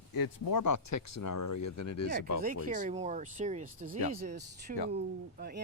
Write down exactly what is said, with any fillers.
It's more about ticks in our area than it is yeah, about fleas. Yeah, because they carry more serious diseases yeah. to yeah. Uh,